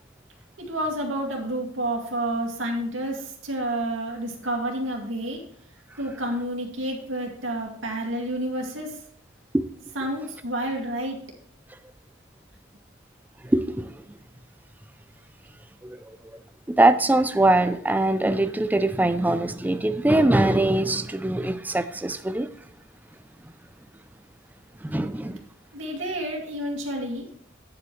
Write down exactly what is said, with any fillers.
It was about a group of uh, scientists uh, discovering a way to communicate with uh, parallel universes. Sounds wild, right? That sounds wild and a little terrifying, honestly. Did they manage to do it successfully? They did eventually.